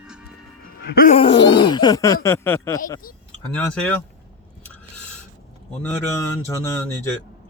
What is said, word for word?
안녕하세요. 오늘은 저는 이제